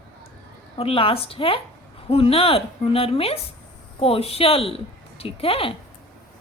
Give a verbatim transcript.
और लास्ट है हुनर। हुनर मीन्स कौशल। ठीक है।